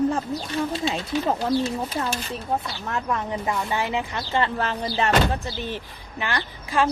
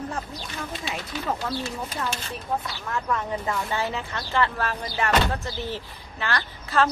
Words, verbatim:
สำหรับลูกค้าคนไหนที่บอกว่ามีงบดาวจริงก็สามารถวางเงินดาวได้นะคะการวางเงินดาวก็จะดีนะค่า